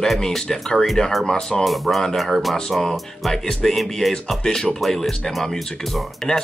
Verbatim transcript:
That means Steph Curry done heard my song, LeBron done heard my song. Like, it's the N B A's official playlist that my music is on. And that's